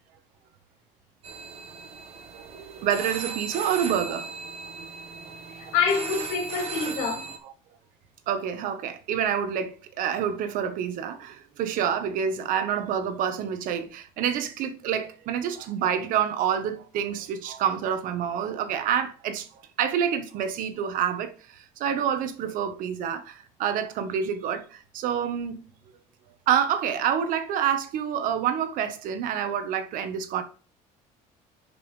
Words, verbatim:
Whether it is a pizza or a burger. I would prefer pizza. Okay, okay. Even I would like, uh, I would prefer a pizza for sure because I'm not a burger person. Which I when I just click like when I just bite down all the things which comes out of my mouth. Okay, I'm it's I feel like it's messy to have it, so I do always prefer pizza. Uh, that's completely good. So. Um, uh, okay, I would like to ask you uh, one more question, and I would like to end this con-